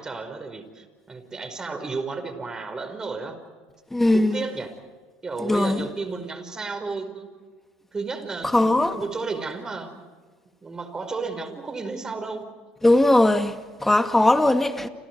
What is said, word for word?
trời nữa, tại vì cái ánh sao nó yếu quá nó bị hòa lẫn rồi đó. Ừ. Cũng tiếc nhỉ. Kiểu bây giờ Đúng. nhiều khi muốn ngắm sao thôi. Thứ nhất là Khó. một chỗ để ngắm mà mà có chỗ để ngắm cũng không nhìn thấy sao đâu. Đúng rồi. Quá khó luôn ấy.